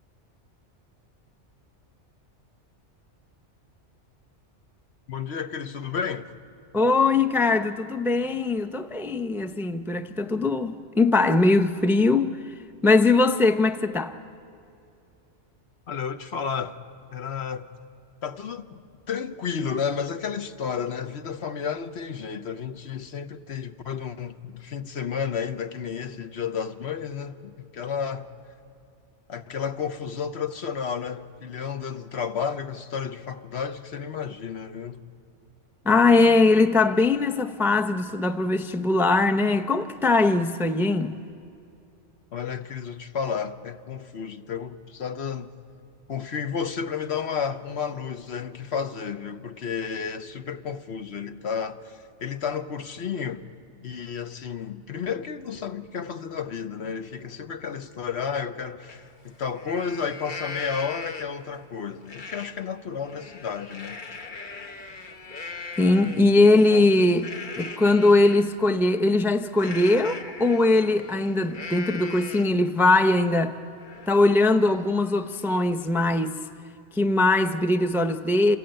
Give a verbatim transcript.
Bom dia, Cris, tudo bem? Oi, Ricardo, tudo bem? Eu tô bem, assim, por aqui tá tudo em paz, meio frio, mas e você, como é que você tá? Olha, eu vou te falar, era... tá tudo tranquilo, né? Mas aquela história, né? Vida familiar não tem jeito. A gente sempre tem, depois de um fim de semana ainda, que nem esse Dia das Mães, né? Aquela, aquela confusão tradicional, né? Filhão dando trabalho, com essa história de faculdade que você não imagina, viu? Ah, é, ele tá bem nessa fase de estudar pro vestibular, né? Como que tá isso aí, hein? Olha, Cris, vou te falar, é confuso. Então, eu vou precisar da... Confio em você para me dar uma, uma luz aí no que fazer, viu? Porque é super confuso. Ele tá, ele tá no cursinho e, assim, primeiro que ele não sabe o que quer fazer da vida, né? Ele fica sempre aquela história, ah, eu quero tal coisa, aí passa meia hora que é outra coisa. O que eu acho que é natural na cidade, né? Sim, e ele, quando ele escolher, ele já escolheu ou ele ainda dentro do cursinho ele vai ainda tá olhando algumas opções mais que mais brilha os olhos dele?